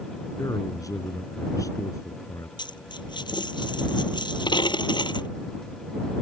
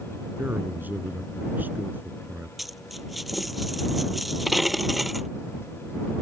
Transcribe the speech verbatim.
Daryl is evidently a skillful pilot.